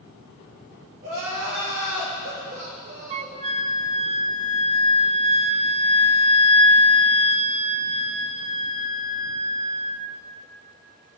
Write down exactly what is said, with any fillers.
(no speech)